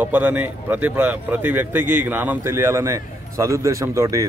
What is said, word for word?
గొప్పదని ప్రతి ప్రతి వ్యక్తికి జ్ఞానం తెలియాలనే సదుద్దేశంతో